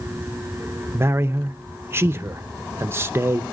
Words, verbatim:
Marry her, cheat her, and stay